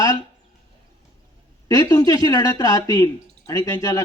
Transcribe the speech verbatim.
ते तुमच्याशी लढत राहतील आणि त्यांच्या